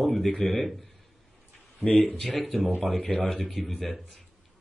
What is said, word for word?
nous d'éclairer, mais directement par l'éclairage de qui vous êtes.